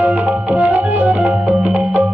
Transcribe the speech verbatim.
(no speech)